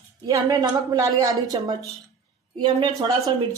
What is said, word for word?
ये हमने नमक मिला लिया आधी चम्मच। ये हमने थोड़ा सा मिर्च